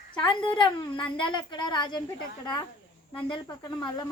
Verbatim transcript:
చాలా దూరం. నంద్యాల ఎక్కడ, రాజంపేట ఎక్కడ, నంద్యాల పక్కన మళ్ళీ